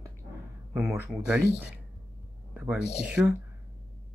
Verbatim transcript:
мы можем удалить, добавить еще